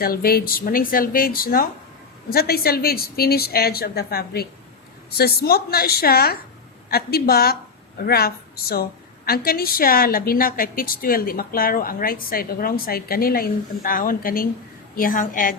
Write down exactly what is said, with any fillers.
Selvage. Maning selvage, no? Unsa tay selvage? Finished edge of the fabric. So, smooth na siya at the back, rough. So, ang kani siya, labi na kay pitch twill, di maklaro ang right side o wrong side. Kanila yung tantahon, kaning iyahang edge.